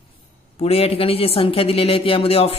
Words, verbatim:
पुढे या ठिकाणी जे संख्या दिलेल्या आहेत यामध्ये ऑप्शन